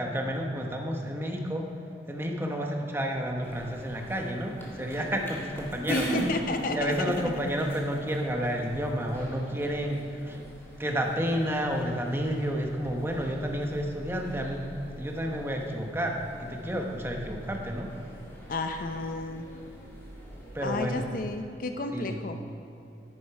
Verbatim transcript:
Acá al menos cuando estamos en México, en México no vas a escuchar a alguien hablando francés en la calle, ¿no? Sería con tus compañeros. Y a veces los compañeros pues no quieren hablar el idioma o no quieren, que da pena o les da nervio. Es como, bueno, yo también soy estudiante, a mí, yo también me voy a equivocar y te quiero escuchar equivocarte, ¿no? Ajá. Pero ah, bueno, ya sé, qué complejo. Sí.